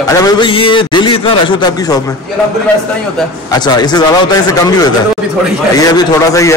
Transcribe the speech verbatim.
अच्छा भाई भाई ये डेली इतना रश होता है आपकी शॉप में? ये अल्हम्दुलिल्लाह इस तरह ही होता है। अच्छा, इससे ज्यादा होता है, इससे कम भी होता है? ये अभी थोड़ा सा ही है।